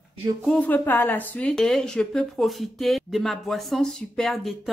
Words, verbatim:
Je couvre par la suite et je peux profiter de ma boisson super détente